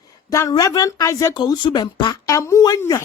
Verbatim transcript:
than Reverend Isaac Owusu Bempah. Emu enwa.